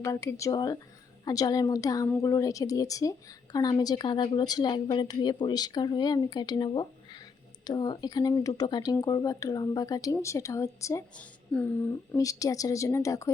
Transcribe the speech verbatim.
বালতির জল আর জলের মধ্যে আমগুলো রেখে দিয়েছি, কারণ আমি যে কাদাগুলো ছিল একবারে ধুয়ে পরিষ্কার হয়ে আমি কেটে নেব। তো এখানে আমি দুটো কাটিং করব, একটা লম্বা কাটিং, সেটা হচ্ছে মিষ্টি আচারের জন্য। দেখো